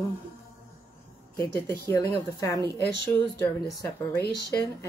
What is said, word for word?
They did the healing of the family issues during the separation